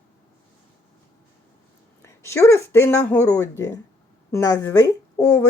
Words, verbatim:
Що росте на городі? Назви овочі.